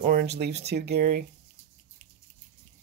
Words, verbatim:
orange leaves too, Gary.